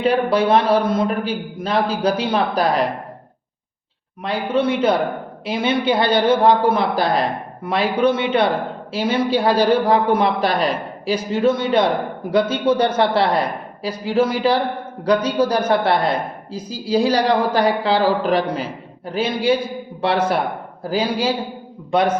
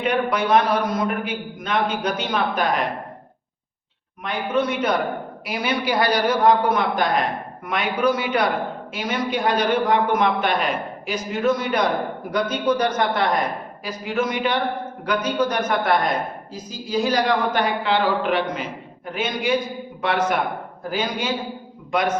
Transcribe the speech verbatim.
वायुयान और मोटर की नाव की गति मापता है। माइक्रोमीटर एमएम के हजारवें भाग को मापता है। माइक्रोमीटर एमएम के हजारवें भाग को मापता है। स्पीडोमीटर गति को दर्शाता है। स्पीडोमीटर गति को दर्शाता है। इसी यही लगा होता है कार और ट्रक में। रेन गेज वर्षा, रेन गेज वर्षा।